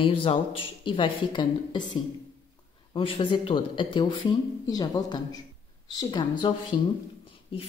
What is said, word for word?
os altos e vai ficando assim. Vamos fazer todo até o fim e já voltamos. Chegamos ao fim e